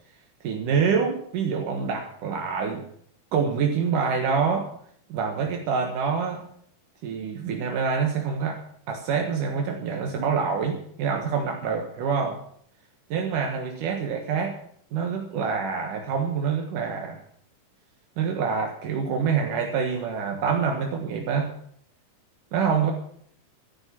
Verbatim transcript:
Thì nếu ví dụ ông đặt lại cùng cái chuyến bay đó và với cái tên đó thì Vietnam Airlines nó sẽ không có accept, nó sẽ không có chấp nhận, nó sẽ báo lỗi, nghĩa là nó sẽ không đặt được, hiểu không? Nhưng mà Vietjet thì lại khác, nó rất là hệ thống của nó rất là nó rất là kiểu của mấy hàng i tê mà tám năm mới tốt nghiệp á, nó không có